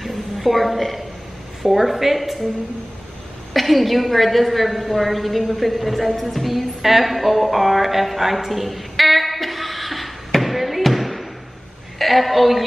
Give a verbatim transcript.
Forfeit. Forfeit? Mm-hmm. You've heard this word before. You didn't even put the census fees. F O R F I T. Really? F O U